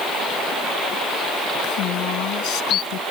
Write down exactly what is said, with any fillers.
Claws of the